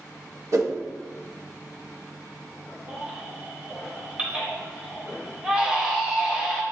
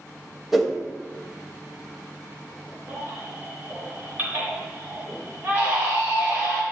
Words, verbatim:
(no speech)